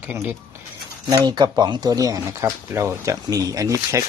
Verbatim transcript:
แข่งลิตรในกระป๋องตัวนี้นะครับเราจะมีอันนี้ใช้